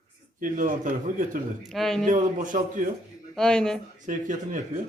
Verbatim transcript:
Kirli olan tarafı götürdü. Aynen. Bir de orada boşaltıyor. Aynen. Sevkiyatını yapıyor.